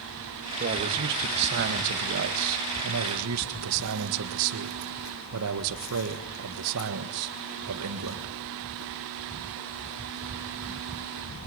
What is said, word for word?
For I was used to the silence of the ice, and I was used to the silence of the sea, but I was afraid of the silence of England.